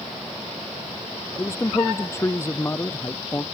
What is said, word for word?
It was composed of trees of moderate height,